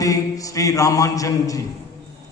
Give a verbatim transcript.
Shri Ramanujan जी।